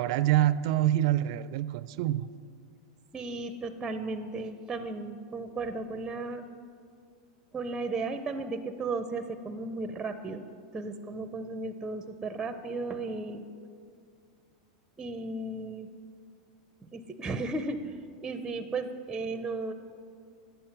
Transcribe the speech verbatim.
Ahora ya todo gira alrededor del consumo. Sí, totalmente. También concuerdo con la, con la idea y también de que todo se hace como muy rápido. Entonces, como consumir todo súper rápido y, y, y sí. Y sí, pues eh, no,